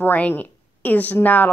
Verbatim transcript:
brain is not